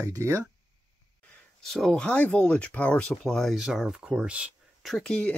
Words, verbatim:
idea. So high voltage power supplies are, of course, tricky